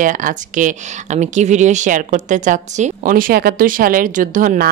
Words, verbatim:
আজকে আমি কি ভিডিও শেয়ার করতে চাচ্ছি। উনিশশো একাত্তর সালের যুদ্ধ না